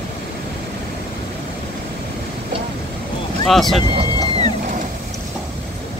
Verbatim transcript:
Ah, shit.